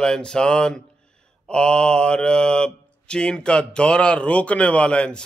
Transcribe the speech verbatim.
इंसान और चीन का दौरा रोकने वाला इंसान।